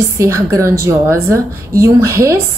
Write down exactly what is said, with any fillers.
ser grandiosa e um respeito